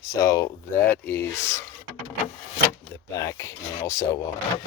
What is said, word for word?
So that is the back, and also uh,